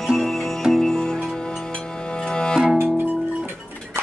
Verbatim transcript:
(no speech)